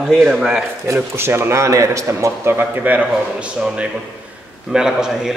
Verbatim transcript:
Hirveä. Ja nyt kun siellä on äänieristemattoa kaikki verhoilu, niin se on niinku melkoisen hiljaa.